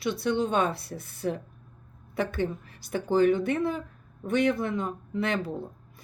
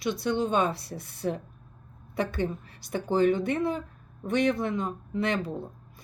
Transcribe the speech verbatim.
що цілувався з таким, з такою людиною, виявлено не було.